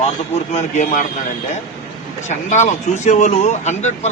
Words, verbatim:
స్వార్థపూరితమైన గేమ్ ఆడుతున్నాడంటే చండాలం. చూసేవాళ్ళు హండ్రెడ్